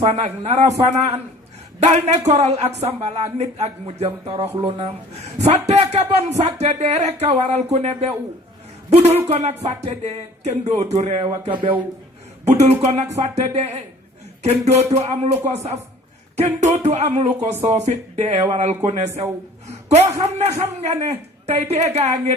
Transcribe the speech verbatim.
fan ak nara fanaan dal ne koral ak sambala nit ak mu jëm toroxlu na fàtte ka bon fàtte dee rek ka waral ku ne bew budul ko nag fàtte dee kenn dootu reew ak bew budul ko nag fàtte dee kenn dootu am lu ko saf kenn dootu am lu ko soofit dee waral ku ne sew koo xam ne xam nga ne tey dee gaa ngi